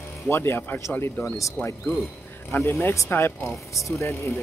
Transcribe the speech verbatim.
what they have actually done is quite good. And the next type of student in the